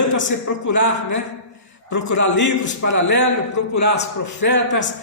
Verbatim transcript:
Você procurar, né? Procurar livros paralelos, procurar os profetas,